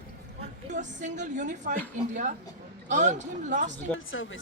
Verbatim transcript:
To a single unified India earned him lasting service.